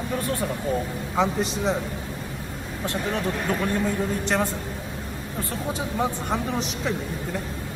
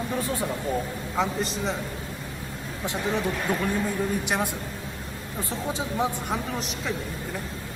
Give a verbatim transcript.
ハンドル操作がこう安定してたらね、まあ、車体は ど, どこにでもいろいろ行っちゃいますよね。でもそこはちょっとまずハンドルをしっかり握ってね、